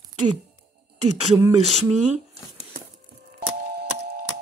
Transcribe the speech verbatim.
Did, did you miss me?